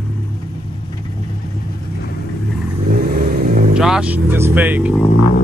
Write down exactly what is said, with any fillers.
Josh is fake.